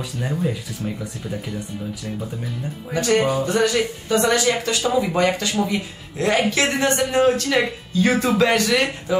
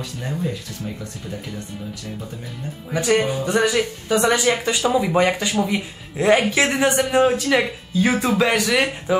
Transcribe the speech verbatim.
Właśnie denerwuję się, ktoś z mojej klasy pyta, kiedy następny odcinek, bo to mnie denerwuje. Znaczy, bo... to, zależy, to zależy jak ktoś to mówi, bo jak ktoś mówi e, kiedy następny odcinek youtuberzy, to